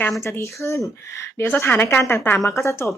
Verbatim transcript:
การมันจะดีขึ้นเดี๋ยวสถานการณ์ต่างๆมันก็จะจบ